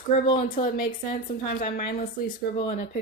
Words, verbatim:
scribble until it makes sense. Sometimes I mindlessly scribble and a picture